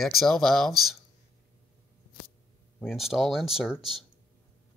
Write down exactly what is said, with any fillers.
X L valves. We install inserts.